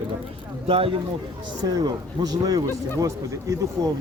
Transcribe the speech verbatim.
Дай йому силу, можливості, Господи, і духовно.